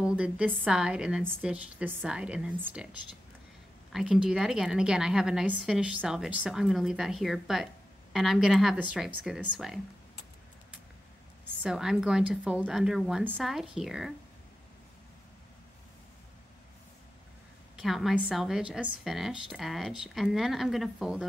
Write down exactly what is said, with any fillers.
folded this side and then stitched this side and then stitched. I can do that again. And again, I have a nice finished selvage, so I'm gonna leave that here, but, and I'm gonna have the stripes go this way. So I'm going to fold under one side here, count my selvage as finished edge, and then I'm gonna fold